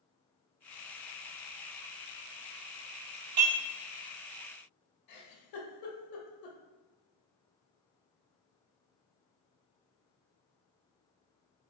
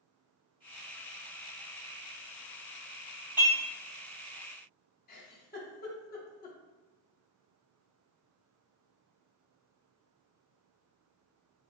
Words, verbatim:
(no speech)